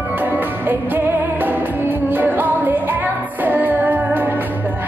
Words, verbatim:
Again, you only answer the